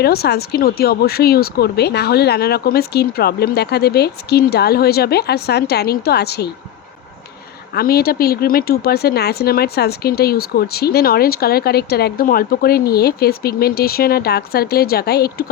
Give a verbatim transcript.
এরও সানস্ক্রিন অতি অবশ্যই ইউজ করবে, না হলে নানা রকমের স্কিন প্রবলেম দেখা দেবে, স্কিন ডাল হয়ে যাবে আর সান ট্যানিং তো আছেই। আমি এটা পিলগ্রিমের টু পার্সেন্ট নায়াসিনামাইড সানস্ক্রিনটা ইউজ করছি। দেন অরেঞ্জ কালার কারেক্টার একদম অল্প করে নিয়ে ফেস পিগমেন্টেশন আর ডার্ক সার্কেলের জায়গায় একটু